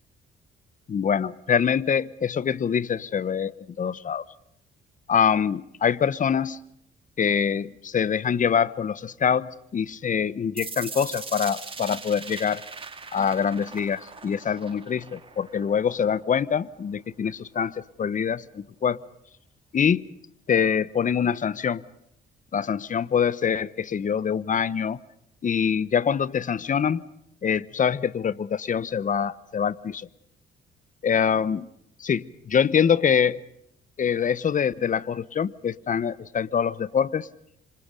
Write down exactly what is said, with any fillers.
Bueno, realmente eso que tú dices se ve en todos lados. Am, hay personas que se dejan llevar por los scouts y se inyectan cosas para, para poder llegar a grandes ligas y es algo muy triste porque luego se dan cuenta de que tienes sustancias prohibidas en tu cuerpo y te ponen una sanción. La sanción puede ser, qué sé yo, de un año y ya cuando te sancionan, eh, tú sabes que tu reputación se va, se va al piso. Um, sí, yo entiendo que eh, eso de, de la corrupción está en, está en todos los deportes,